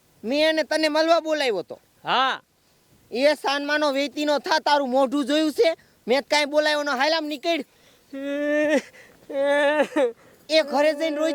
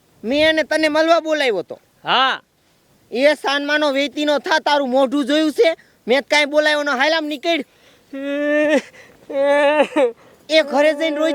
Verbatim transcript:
મેં એને તને મળવા બોલાવ્યો તો. હા એ સાનમાનો વેતીનો થા, તારું મોઢું જોયું છે? મેં કાંઈ બોલાવ્યો ન, હાલામ નીકળ. એ ઘરે જઈને રોઈ